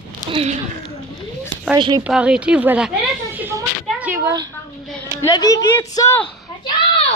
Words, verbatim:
Ouais, je l'ai pas arrêté, voilà. Mais là, c'est pas moi, ok, voilà. Là, vite, vite, ça!